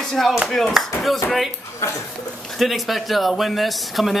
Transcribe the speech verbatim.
How it feels. It feels great. Didn't expect to win this coming in.